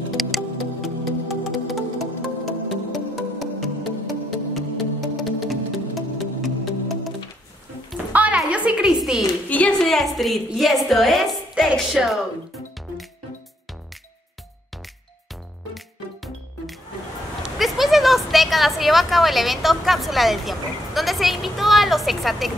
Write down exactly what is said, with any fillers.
Hola, yo soy Cristi. Y yo soy Astrid. Y esto es Tech Show. Después de dos décadas se llevó a cabo el evento Cápsula del Tiempo, donde se invitó a los Exatec